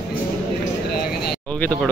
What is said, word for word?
होगी तो पढ़ो।